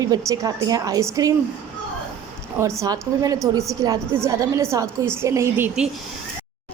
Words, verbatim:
बच्चे खाते हैं आइसक्रीम और साथ को भी मैंने थोड़ी सी खिला दी थी, ज़्यादा मैंने साथ को इसलिए नहीं दी थी